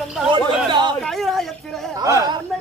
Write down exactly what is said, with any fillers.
கைலாயத்திலே